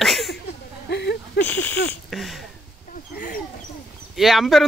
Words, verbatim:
A ampere